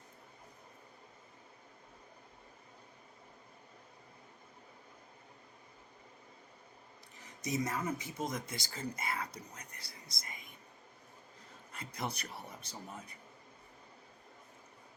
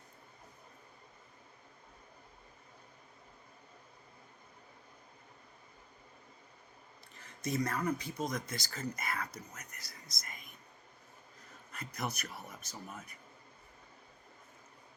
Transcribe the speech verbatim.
The amount of people that this couldn't happen with is insane. I built you all up so much.